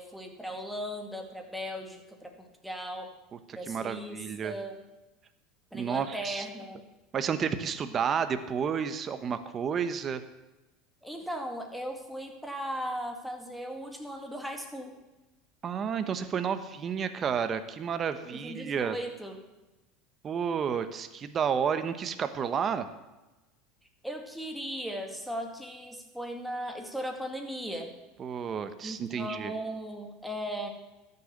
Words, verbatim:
fui pra Holanda, pra Bélgica, pra Portugal, Puta, pra que maravilha. Suíça, pra Nossa. Inglaterra. Mas você não teve que estudar depois alguma coisa? Então, eu fui pra fazer o último ano do high school. Ah, então você foi novinha, cara. Que Eu fui com maravilha. dezoito. Putz, que da hora. E não quis ficar por lá? Eu queria, só que foi na. Estourou a pandemia. Putz, entendi. Então, é.